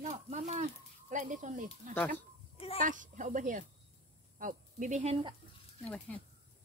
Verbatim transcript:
No, Mama, like this only. Nah, touch. Touch over here. Oh, baby hand, no hand.